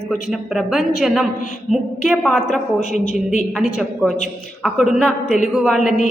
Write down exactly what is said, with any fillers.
వచ్చిన ప్రభంజనం ముఖ్య పాత్ర పోషించింది అని చెప్పుకోవచ్చు. అక్కడున్న తెలుగు వాళ్ళని